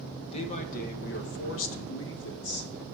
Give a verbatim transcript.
Day by day, we are forced to believe this.